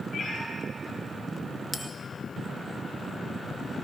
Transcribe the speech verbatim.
(no speech)